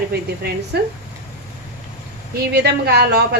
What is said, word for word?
అయిపోయింది ఫ్రెండ్స్. ఈ విధంగా లోపల